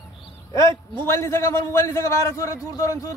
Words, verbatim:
এই মোবাইল নিছে আমার মোবাইল নিছে বাইরে চোরে চোর ধরেন চোর